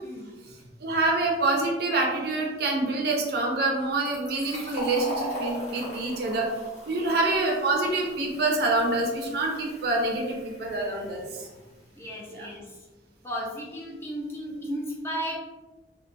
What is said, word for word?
To have a positive attitude can build a stronger, more meaningful relationship with, with each other. We should have a positive people around us. We should not keep uh, negative people around us. Yes, Yeah. yes. Positive thinking inspire